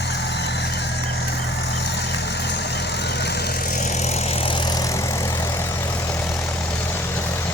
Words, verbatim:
(no speech)